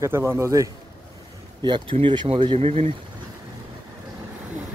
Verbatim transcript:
که به اندازه یک تونی رو شما دیگه میبینید.